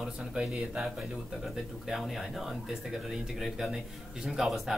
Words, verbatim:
कहिले यता कहिले उता गर्दै टुक्र्याउने हैन अनि त्यस्तै गरेर इन्टिग्रेट गर्ने किसिमको अवस्था